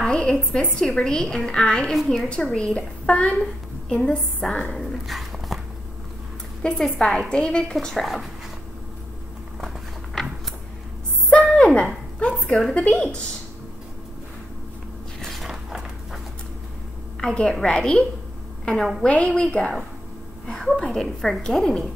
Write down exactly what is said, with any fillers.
Hi, it's Miss Tuberty, and I am here to read Fun in the Sun. This is by David Cottrell. Sun! Let's go to the beach. I get ready, and away we go. I hope I didn't forget anything.